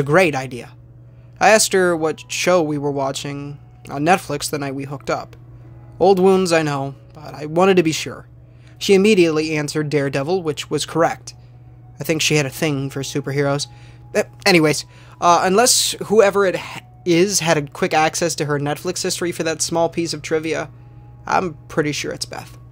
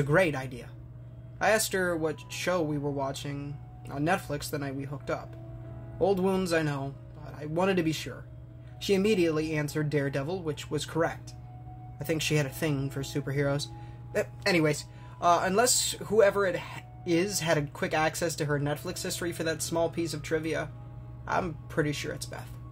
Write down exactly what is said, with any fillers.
A great idea. I asked her what show we were watching on Netflix the night we hooked up. Old wounds, I know, but I wanted to be sure. She immediately answered Daredevil, which was correct. I think she had a thing for superheroes. Anyways, uh, unless whoever it is had a quick access to her Netflix history for that small piece of trivia, I'm pretty sure it's Beth.